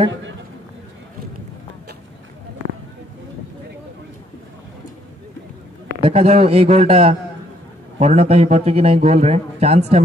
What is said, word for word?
देखा जाओ ये गोलटा परिणत हो पार्छ कि नहीं गोल रे चांस